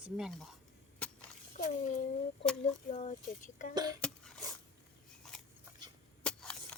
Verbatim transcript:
สิแม่นบ่ก็คนลึกรอเจ็ดชิก้า